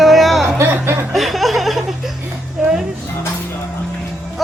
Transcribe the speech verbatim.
เลยอ่ะ